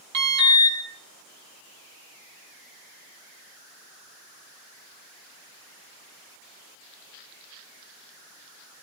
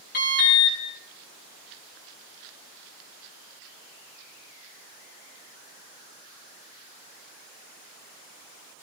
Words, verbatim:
(no speech)